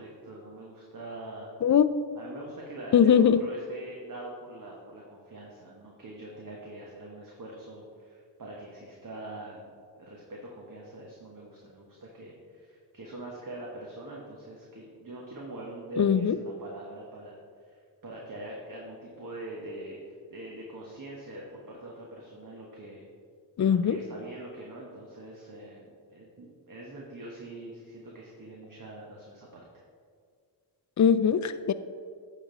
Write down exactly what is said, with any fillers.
electro, no me gusta, Uh. a mí me gusta que la, el control esté dado por la, por la confianza, no que yo tenga que hacer algún esfuerzo para que exista respeto, confianza, eso no me gusta, me gusta que, que eso nazca de la persona, entonces que yo no quiero mover un dedo ni decir Ujú. una palabra para, para que haya algún tipo de, de, de, de conciencia por parte de otra persona en lo que, en lo que Ujú. está bien, en lo que no, entonces eh, en en ese sentido sí, sí siento que sí tiene mucha razón esa parte. Ujú.